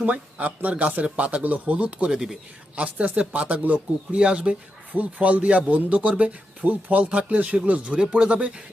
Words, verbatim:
সময় আপনার গাছের পাতাগুলো হলুদ করে দিবে, আস্তে আস্তে পাতাগুলো কুকড়িয়ে আসবে, ফুল ফল দেওয়া বন্ধ করবে, ফুল ফল থাকলে সেগুলো ঝরে পড়ে যাবে